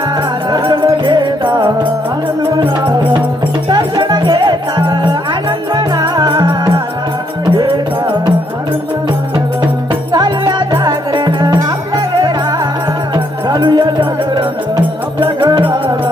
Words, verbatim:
दर्शन घेता आनंद मनाला दर्शन घेता आनंद मनाला घेता आनंद मनाला चालूया जागरण आपल्या घरा चालूया जागरण आपल्या घरा